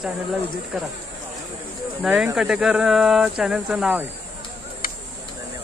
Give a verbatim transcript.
चॅनलला व्हिजिट करा. नयन कटेकर चॅनलचं नाव आहे.